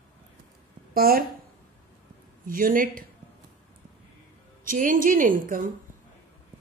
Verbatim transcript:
per unit change in income